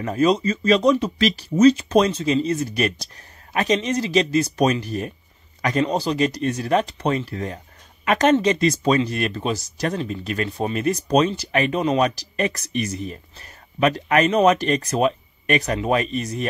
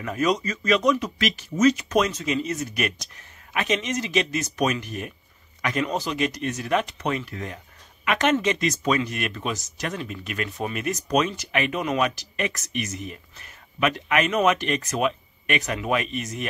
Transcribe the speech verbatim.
Now, you're, you're going to pick which points you can easily get. I can easily get this point here. I can also get easily that point there. I can't get this point here because it hasn't been given for me. This point, I don't know what x is here. But I know what x, what x and y is here.